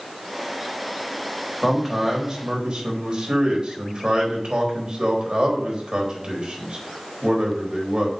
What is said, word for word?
Sometimes Murchison was serious and tried to talk himself out of his cogitations, whatever they were.